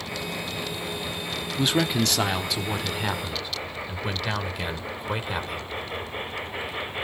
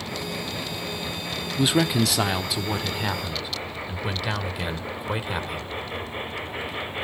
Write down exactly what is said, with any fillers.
was reconciled to what had happened and went down again quite happy.